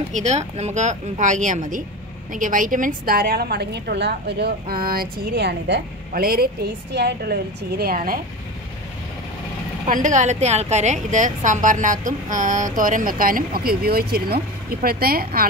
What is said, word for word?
ഇത് നമുക്ക് പാകിയാൽ മതി. എനിക്ക് വൈറ്റമിൻസ് ധാരാളം അടങ്ങിയിട്ടുള്ള ഒരു ചീരയാണിത്. വളരെ ടേസ്റ്റി ആയിട്ടുള്ള ഒരു ചീരയാണ്. പണ്ട് കാലത്തെ ആൾക്കാർ ഇത് സാമ്പാറിനകത്തും തോരൻ വെക്കാനും ഒക്കെ ഉപയോഗിച്ചിരുന്നു. ഇപ്പോഴത്തെ ആൾ